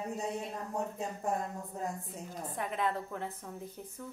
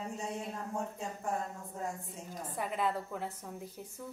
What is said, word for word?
vida y el amor te amparamos, Gran Señor. Sagrado Corazón de Jesús,